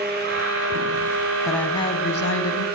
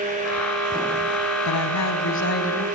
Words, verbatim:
but I have resided